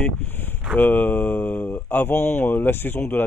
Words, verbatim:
Euh, avant la saison de la